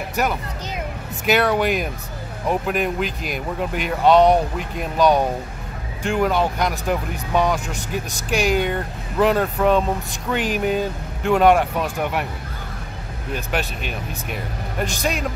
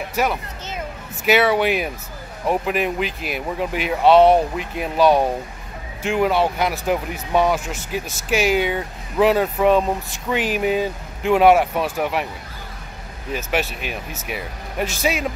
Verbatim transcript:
Tell them. Scare. Scare Winds. Opening weekend. We're going to be here all weekend long, doing all kind of stuff with these monsters, getting scared, running from them, screaming, doing all that fun stuff, ain't we? Yeah, especially him. He's scared. As you see in the